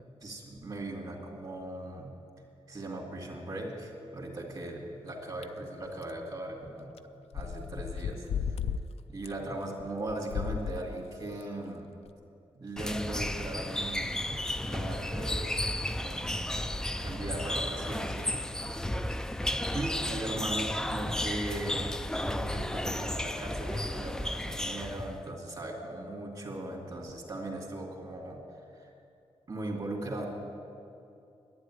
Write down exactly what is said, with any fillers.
Pues me vi una como que se llama Prison Break, ahorita que la acabé, pues la acabé de acabar como hace tres días. Y la trama es como básicamente alguien que le encuentra un día de vacaciones y su hermano como que entonces sabe como mucho, entonces también estuvo como muy involucrado